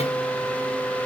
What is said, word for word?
(no speech)